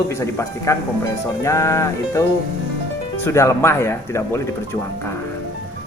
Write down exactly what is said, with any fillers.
bisa dipastikan kompresornya itu sudah lemah ya, tidak boleh diperjuangkan.